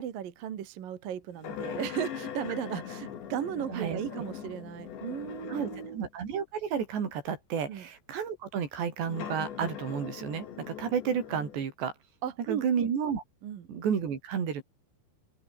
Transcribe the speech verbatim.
ガリガリ噛んでしまうタイプなので、ダメだな。ガムの方はい、がいいかもしれない。うーん。そうですよね。ま、飴をガリガリ噛む方って、うん。噛むことに快感があると思うんですよね。なんか食べてる感というか、あ、なんかうんうん。グミもうん。グミグミ噛んでる